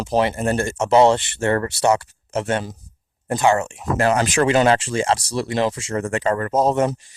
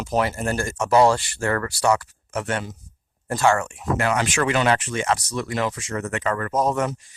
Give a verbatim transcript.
point, and then to abolish their stock of them entirely. Now, I'm sure we don't actually absolutely know for sure that they got rid of all of them,